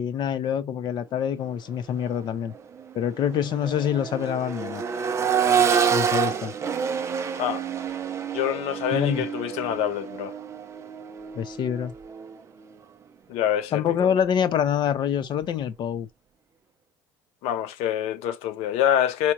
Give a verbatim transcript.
y nada, y luego como que la tarde como que se me hizo mierda también. Pero creo que eso no sé si lo sabe la banda. Ah, yo no sabía ni que tuviste una tablet, bro. Pues sí, bro. Ya ves. Tampoco épico. La tenía para nada de rollo, solo tenía el P O W. Vamos, que todo estúpido. Ya, es que